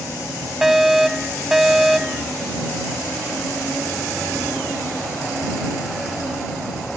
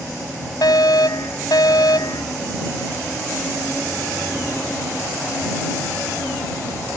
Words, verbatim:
(no speech)